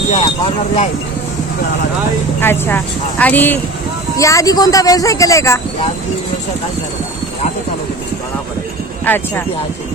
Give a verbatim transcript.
अच्छा, आणि या आधी कोणता व्यवसाय केलाय का? अच्छा.